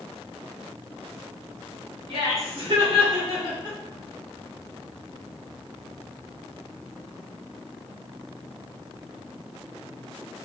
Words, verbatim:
Yes.